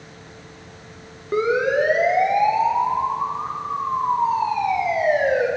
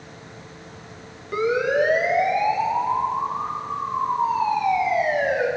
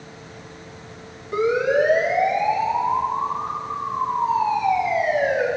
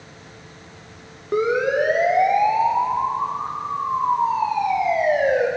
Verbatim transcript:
(no speech)